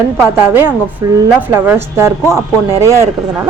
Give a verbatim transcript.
பார்த்தாவே அங்கே ஃபுல்லாக ஃப்ளவர்ஸ் தான் இருக்கும். அப்போது நிறையா இருக்கிறதுனால